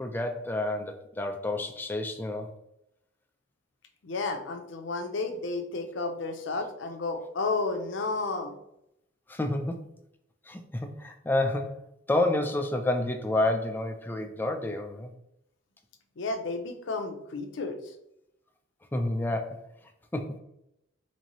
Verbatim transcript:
forget uh, that there are those exist, you know. Yeah, until one day they take off their socks and go, oh no. uh, Toenails also can get wild, you know, if you ignore them. Yeah, they become creatures. Yeah.